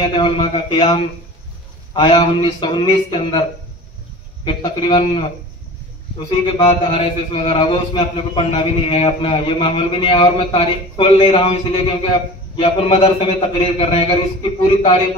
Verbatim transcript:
उलमा का क़ियाम आया उन्नीस सौ उन्नीस के अंदर, फिर तकरीबन उसी के बाद आर एस एस वगैरह वो उसमें अपने को पढ़ना भी नहीं है, अपना ये माहौल भी नहीं है। और मैं तारीख खोल नहीं रहा हूँ इसलिए क्योंकि अब ये अपन मदरसे में तकरीर कर रहे हैं, अगर इसकी पूरी तारीख